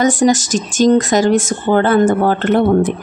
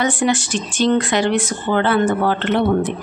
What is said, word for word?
కావాల్సిన stitching service కూడా అందుబాటులో ఉంది.